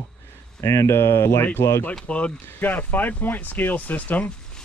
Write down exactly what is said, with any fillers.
and a light, light plug. Light plug. Got a five point scale system.